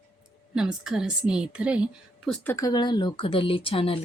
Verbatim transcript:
ನಮಸ್ಕಾರ ಸ್ನೇಹಿತರೆ, ಪುಸ್ತಕಗಳ ಲೋಕದಲ್ಲಿ ಚಾನಲ್ಗೆ